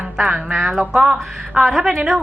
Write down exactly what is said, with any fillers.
ต่างๆนะแล้วก็ถ้าเป็นในเรื่อง